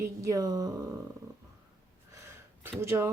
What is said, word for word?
이겨 두 점.